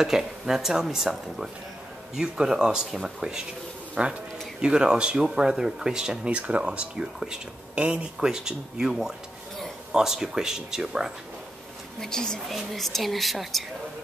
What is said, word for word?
Okay, now tell me something, boy. You've got to ask him a question, right? You've got to ask your brother a question, and he's got to ask you a question. Any question you want, ask your question to your brother. Which is the famous tennis shot?